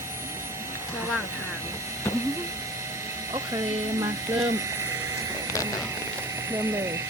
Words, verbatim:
ระหว่างทางโอเคมาเริ่มเริ่มเลย